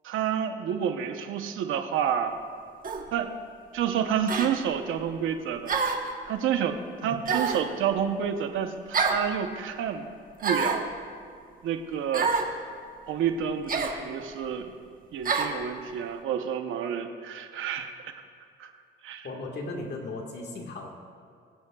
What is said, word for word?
他如果没出事的话，那就是说他是遵守交通规则的，他遵守他遵守交通规则，但是他又看不了那个红绿灯，不就肯定是眼睛有问题啊，或者说盲人。我我觉得你的逻辑性好